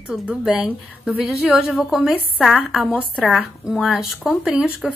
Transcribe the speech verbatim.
Tudo bem? No vídeo de hoje eu vou começar a mostrar umas comprinhas que eu